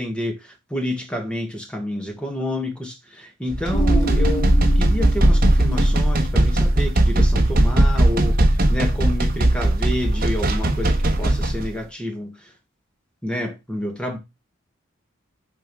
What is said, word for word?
entender politicamente os caminhos econômicos. Então, eu queria ter umas confirmações para mim saber que direção tomar, ou né, como me precaver de alguma coisa que possa ser negativo, né, para o meu trabalho.